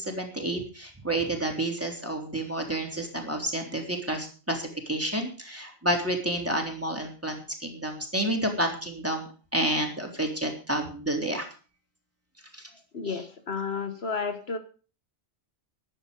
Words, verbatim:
seventy-eight created the basis of the modern system of scientific class- classification, but retained the animal and plant kingdoms, naming the plant kingdom and Vegetabilia. Yes. Uh, so I have to